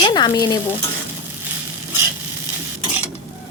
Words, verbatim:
নামিয়ে নেব।